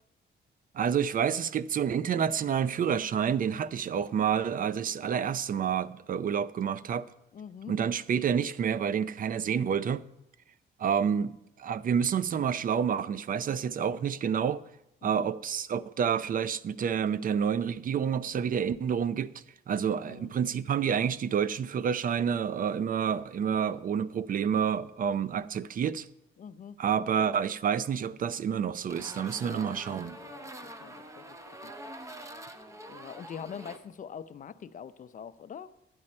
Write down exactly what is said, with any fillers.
Also ich weiß, es gibt so einen internationalen Führerschein, den hatte ich auch mal, als ich das allererste Mal äh, Urlaub gemacht habe Mhm. und dann später nicht mehr, weil den keiner sehen wollte. Ähm, aber wir müssen uns noch mal schlau machen. Ich weiß das jetzt auch nicht genau, äh, ob's, ob da vielleicht mit der, mit der neuen Regierung, ob es da wieder Änderungen gibt. Also äh, im Prinzip haben die eigentlich die deutschen Führerscheine äh, immer, immer ohne Probleme ähm, akzeptiert. Mhm. Aber ich weiß nicht, ob das immer noch so ist. Da müssen wir noch mal schauen. Ja, das wäre gut. Ja, und die haben ja meistens so Automatikautos auch, oder?